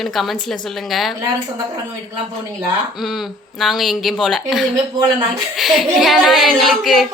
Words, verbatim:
கமெண்ட்ஸ்ல சொல்லுங்க. எல்லாரும் சொந்தக்காரங்க வீட்டுக்குலாம் போனீங்களா? ம் நாங்க எங்கேயும் போல. எங்கேயுமே போல நாங்க. ஏன்னா எங்களுக்கு